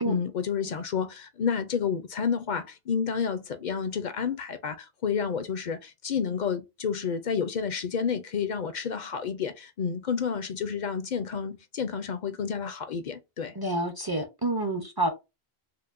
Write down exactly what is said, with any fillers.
嗯，我就是想说，那这个午餐的话，应当要怎么样这个安排吧，会让我就是既能够就是在有限的时间内可以让我吃得好一点，嗯，更重要的是就是让健康健康上会更加的好一点，对。了解，嗯，好。